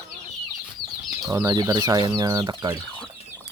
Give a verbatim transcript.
Oh, na dyan na rin sayan nga dakal.